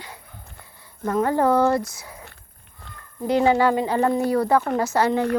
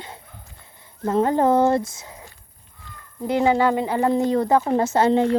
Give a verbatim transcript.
Mga lods, hindi na namin alam ni Yuda kung nasaan na yung